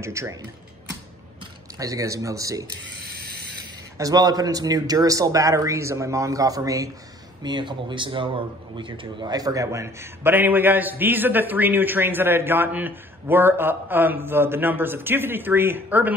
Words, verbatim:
train, as you guys can be able to see. As well, I put in some new Duracell batteries that my mom got for me, me a couple weeks ago, or a week or two ago. I forget when. But anyway, guys, these are the three new trains that I had gotten. Were uh, um, the, the numbers of two fifty-three, Urban